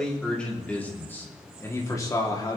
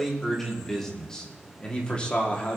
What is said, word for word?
urgent business, and he foresaw how